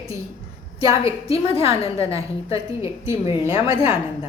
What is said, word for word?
व्यक्ती त्या व्यक्तीमध्ये आनंद नाही तर ती व्यक्ती मिळण्यामध्ये आनंद आहे.